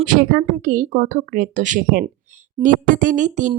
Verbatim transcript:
সেখান থেকেই কথক নৃত্য শেখেন। নৃত্যে তিনি তিন